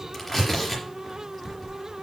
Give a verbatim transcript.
(no speech)